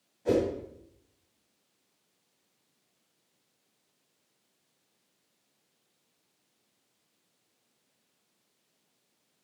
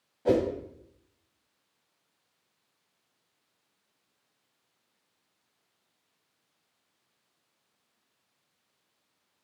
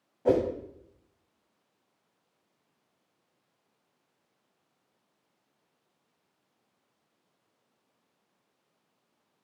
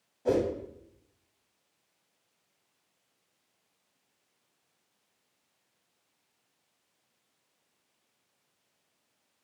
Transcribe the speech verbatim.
(no speech)